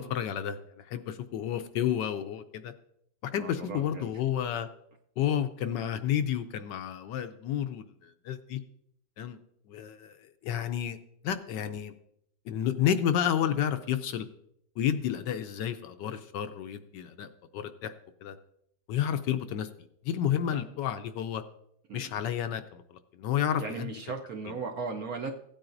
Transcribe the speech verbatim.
أتفرّج على ده، يعني أحب أشوفه وهو في تِوَّة وهو كده، وأحب آه أشوفه طبعًا برضه جميل. وهو وهو كان مع هنيدي وكان مع وائل نور والناس دي فاهم، ويعني لأ، يعني الن النجم بقى هو اللي بيعرف يفصل ويدّي الأداء إزاي في أدوار الشر ويدّي الأداء في أدوار الضحك وكده، ويعرف يربط الناس بيه، دي المهمة اللي بتُقع عليه هو إمم. مش عليّا أنا كمُتلقّي، إن هو يعرف يعني مش يأدّي في شرط إن الحاجتين. هو آه، إن هو لا